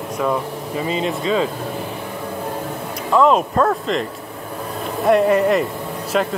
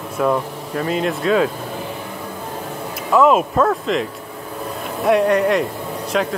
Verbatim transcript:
So, I mean, it's good. Oh, perfect. Hey, hey, hey, check this.